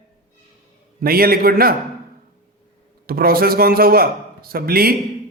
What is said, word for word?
नहीं है लिक्विड ना, तो प्रोसेस कौन सा हुआ? सब्लिमेशन